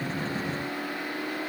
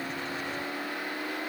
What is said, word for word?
(no speech)